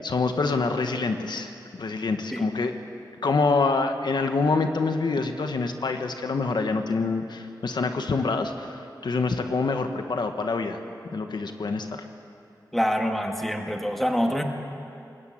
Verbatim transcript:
Somos personas resilientes, resilientes, como que, como en algún momento hemos vivido situaciones pailas que a lo mejor allá no tienen, no están acostumbrados, entonces uno está como mejor preparado para la vida de lo que ellos pueden estar. Claro, man, siempre todo. O sea, nosotros